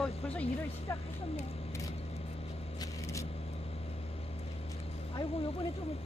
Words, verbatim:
벌써 일을 시작하셨네. 아이고, 요번에 좀